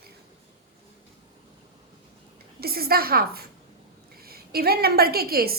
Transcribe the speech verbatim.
This is the half. Even number के case